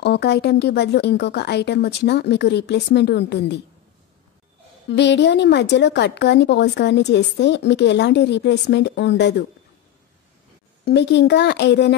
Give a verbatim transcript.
ఒక ఐటెంకి బదులు ఇంకొక ఐటెం వచ్చినా మీకు రీప్లేస్మెంట్ ఉంటుంది. వీడియోని మధ్యలో కట్ కానీ పాజ్ కానీ చేస్తే మీకు ఎలాంటి రీప్లేస్మెంట్ ఉండదు. మీకు ఇంకా ఏదైనా